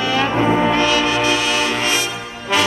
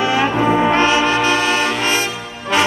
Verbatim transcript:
(no speech)